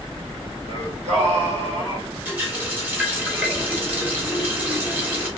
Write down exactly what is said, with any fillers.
(no speech)